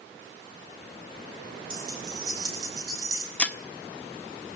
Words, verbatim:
(no speech)